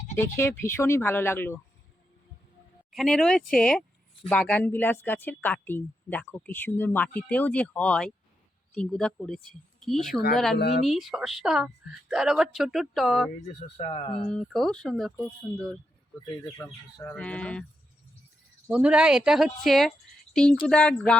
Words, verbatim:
দেখে ভীষণই ভালো লাগলো। এখানে রয়েছে বাগান বিলাস গাছের কাটিং, দেখো কি সুন্দর, মাটিতেও যে হয় টিঙ্কুদা করেছে, কি সুন্দর। আর মিনি শসা, তার আবার ছোট টব, খুব সুন্দর খুব সুন্দর। বন্ধুরা, এটা হচ্ছে টিঙ্কুদার গ্রাম